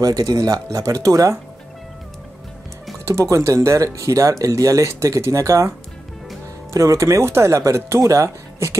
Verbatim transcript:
ver que tiene la, la apertura. Cuesta un poco entender girar el dial este que tiene acá. Pero lo que me gusta de la apertura es que